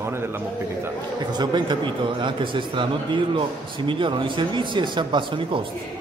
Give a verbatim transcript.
della mobilità. Ecco, se ho ben capito, anche se è strano dirlo, si migliorano i servizi e si abbassano i costi.